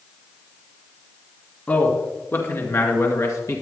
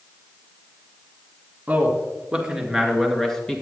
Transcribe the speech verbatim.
Oh, what can it matter what the recipe